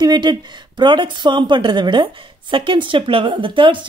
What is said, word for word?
activated products form பண்ணுறதை விட second ஸ்டெப்பில் அந்த தேர்ட்